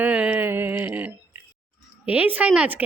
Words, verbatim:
এই সাইনাজ